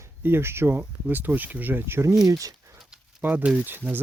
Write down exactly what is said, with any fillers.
І якщо листочки вже чорніють, падають на землю,